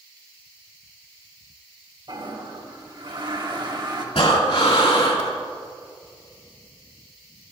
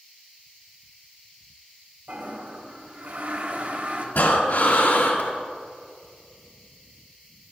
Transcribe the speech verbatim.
(no speech)